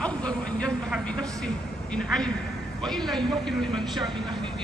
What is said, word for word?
أفضل أن يذبح بنفسه إن علم، وإلا يوكل لمن شاء من أهل الدين.